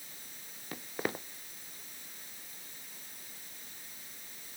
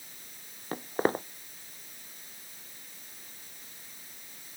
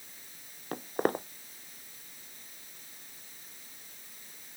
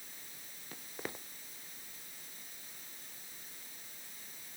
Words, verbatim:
(no speech)